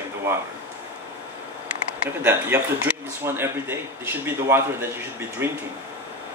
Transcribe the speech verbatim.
the water. Look at that. You have to drink this one every day. This should be the water that you should be drinking.